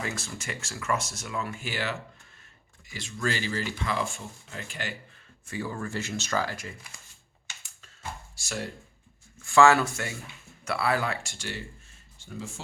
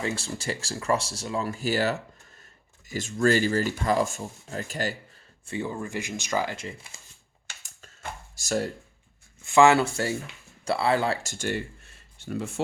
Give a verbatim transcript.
adding some ticks and crosses along here is really, really powerful, okay, for your revision strategy. So, final thing that I like to do is number four.